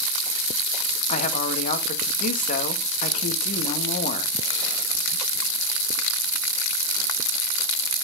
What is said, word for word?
I have already offered to do so. I can do no more.